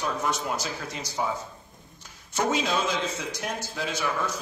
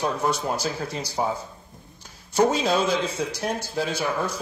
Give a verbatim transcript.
Start in verse one, Second Corinthians five. For we know that if the tent, that is our earthly